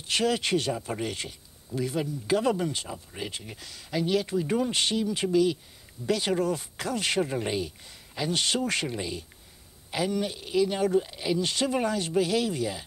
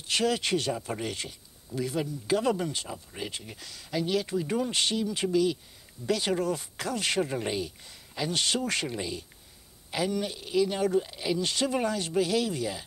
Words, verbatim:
church is operating, we've governments operating, and yet we don't seem to be better off culturally and socially and in our in civilized behaviour.